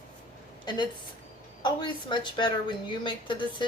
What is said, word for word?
And it's always much better when you make the decision